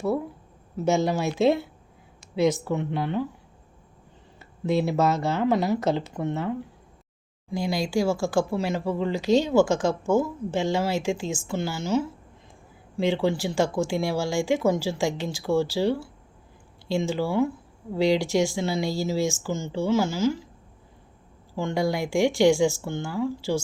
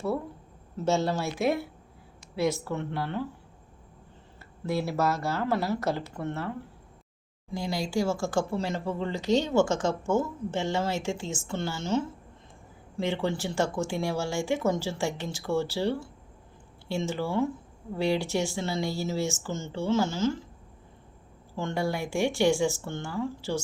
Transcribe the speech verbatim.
Cup బెల్లం అయితే వేసుకుంటున్నాను. దీన్ని బాగా మనం కలుపుకుందాం. నేనైతే ఒక కప్పు మినపగుళ్ళకి ఒక కప్పు బెల్లం అయితే తీసుకున్నాను. మీరు కొంచెం తక్కువ తినే వాళ్ళైతే కొంచెం తగ్గించుకోవచ్చు. ఇందులో వేడి చేసిన నెయ్యిని వేసుకుంటూ మనం ఉండలను అయితే చేసేసుకుందాం. చూసి